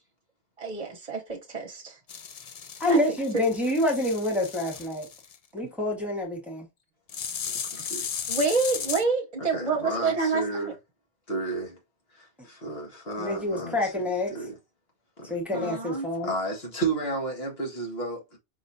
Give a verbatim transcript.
Uh, yes, I fixed toast. I miss you, Benji. You wasn't even with us last night. We called you and everything. Wait, wait. The, what was going on last night? Three, four, five. Benji was cracking eggs, so he couldn't uh-huh. answer his phone. Uh, it's a two round with Empress's vote.